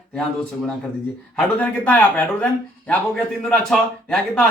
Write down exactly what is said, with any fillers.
यहाँ दो से गुना कर दीजिए। हाइड्रोजन कितना है यहाँ पे, हाइड्रोजन यहाँ हो गया तीन दूना छह, यहाँ कितना